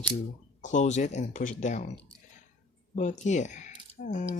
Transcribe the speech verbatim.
to close it and push it down. But yeah, uh,